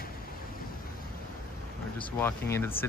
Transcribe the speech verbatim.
We're just walking into the city.